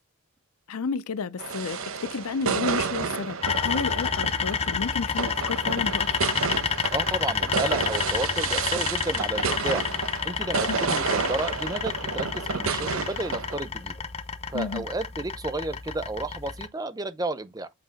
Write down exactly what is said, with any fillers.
هاعمل كده، بس تفتكر بقى إن اليوم مش هو السبب، طب هل القلق أو التوتر ممكن يخلّي الأفكار فعلًا تُقف؟ آه طبعًا، القلق أو التوتر بيأثّروا جدًا على الإبداع، أنتِ لمّا تكوني متوترة دماغك بتركّز في المشاكل بدل الأفكار الجديدة، اهم. فأوقات بريك صغير كده أو راحة بسيطة بيرجّعوا الإبداع.